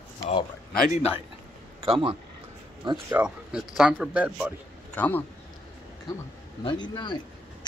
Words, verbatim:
All right, nighty night. Come on, let's go. It's time for bed, buddy. Come on, come on, nighty night.